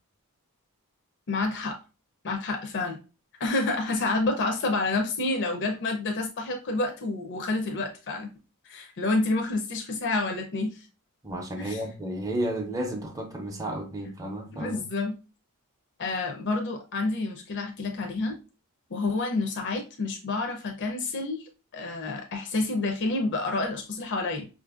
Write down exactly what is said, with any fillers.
معاك حق، معاك حق فعلا. ساعات بتعصب على نفسي لو جت مادة تستحق الوقت و- وخدت الوقت فعلا. لو انت ليه ما خلصتيش في ساعة ولا اتنين؟ وعشان هي هي لازم تاخد أكتر من ساعة أو اتنين، فاهمة فاهمة. بالظبط. آه برضو عندي مشكلة احكي لك عليها، وهو انه ساعات مش بعرف اكنسل آه احساسي الداخلي بآراء الاشخاص اللي حواليا.